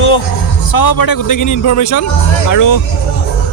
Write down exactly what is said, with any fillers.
তো চাব পাৰে গোটেইখিনি ইনফৰমেশ্যন আৰু